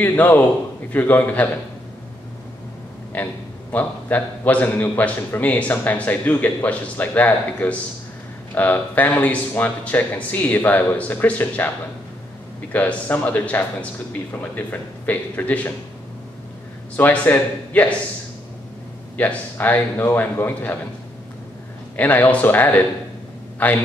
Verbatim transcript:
You know if you're going to heaven? And well, that wasn't a new question for me. Sometimes I do get questions like that because uh, families want to check and see if I was a Christian chaplain, because some other chaplains could be from a different faith tradition. So I said, yes, yes, I know I'm going to heaven. And I also added,